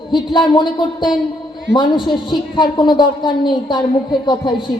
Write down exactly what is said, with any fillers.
Hitler মনে করতেন মানুষের শিক্ষার কোনো দরকার নেই, তার মুখের কথাই শিক্ষা।